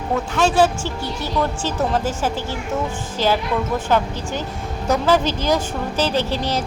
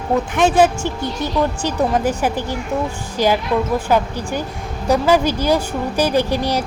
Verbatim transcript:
কোথায় যাচ্ছি, কি কি করছি তোমাদের সাথে কিন্তু শেয়ার করব সব কিছুই। তোমরা ভিডিও শুরুতেই দেখে নিয়েছো